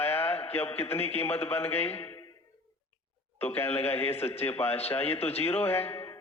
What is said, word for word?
आया कि अब कितनी कीमत बन गई, तो कहने लगा हे सच्चे पातशाह ये तो जीरो है।